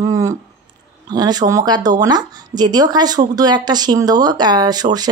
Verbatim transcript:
সৌমকে আর দেবো না, যদিও খায় শুক দু একটা শিম দেবো, সর্ষে